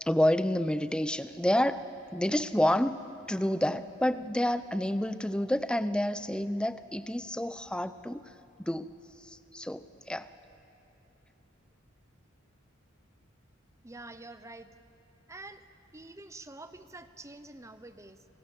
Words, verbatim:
avoiding the meditation. They are they just want to do that, but they are unable to do that, and they are saying that it is so hard to do. So yeah. Yeah, you're right. And even shoppings are changing nowadays.